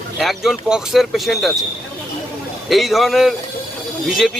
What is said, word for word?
একজন পক্সের পেশেন্ট আছে। এই ধরনের বিজেপি